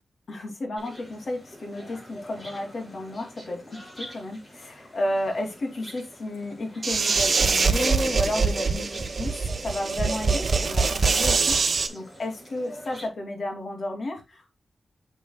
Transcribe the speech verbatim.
C'est marrant tes conseils, puisque noter ce qui me trotte dans la tête dans le noir, ça peut être compliqué quand même. Heu, est-ce que tu sais si écouter ou alors de la musique douce, ça va vraiment aider? Donc est-ce que ça, ça peut m'aider à me rendormir?